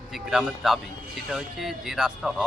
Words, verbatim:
যে গ্রামের দাবি সেটা হচ্ছে যে রাস্তা